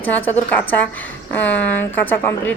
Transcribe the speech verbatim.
বিছানা চাদর কাঁচা কাঁচা কমপ্লিট